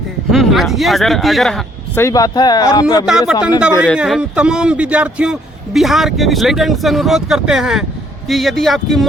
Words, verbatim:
आज ये अगर अगर सही बात है और नोटा बटन दबाएंगे हम तमाम विद्यार्थियों बिहार के स्टूडेंट से अनुरोध करते हैं कि यदि आपकी